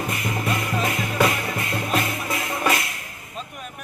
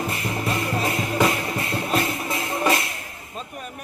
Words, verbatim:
ಮತ್ತು